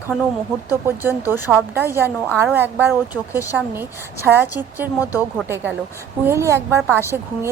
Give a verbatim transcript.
এখনও মুহূর্ত পর্যন্ত সবটাই যেন আরও একবার ওর চোখের সামনে ছায়াচিত্রের মতো ঘটে গেল। কুহেলি একবার পাশে ঘুমিয়ে